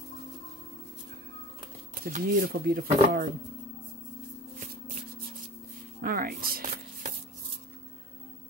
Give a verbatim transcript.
It's a beautiful, beautiful card. All right.